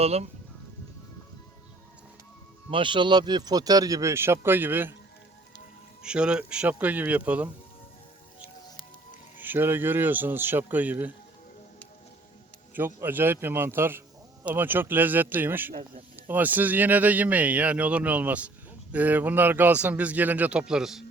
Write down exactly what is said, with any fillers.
alalım. Maşallah bir foter gibi, şapka gibi. Şöyle şapka gibi yapalım. Şöyle görüyorsunuz, şapka gibi. Çok acayip bir mantar ama çok lezzetliymiş. Lezzetli. Ama siz yine de yemeyin ya, ne olur ne olmaz. Ee, bunlar kalsın, biz gelince toplarız.